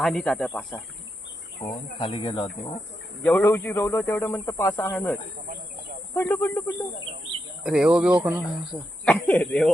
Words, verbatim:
आणि तात्या पासा कोण खाली गेला होतो जेवढं उशीर रवलो तेवढं म्हणतं पासा हाणत पडलो पडलो पडलो रेव बिव कोण रेव